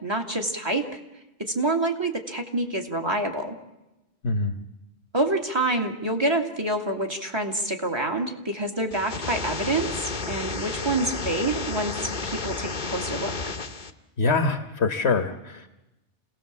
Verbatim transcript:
not just hype, it's more likely the technique is reliable. Mhm. Over time, you'll get a feel for which trends stick around because they're backed by evidence and which ones fade once people take a closer look. Yeah, for sure.